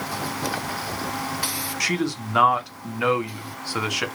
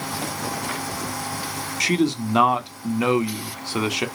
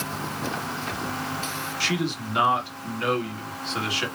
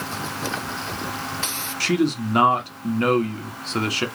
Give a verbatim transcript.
She does not know you, said the sheriff.